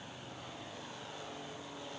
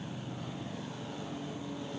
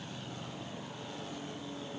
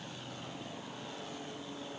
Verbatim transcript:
(no speech)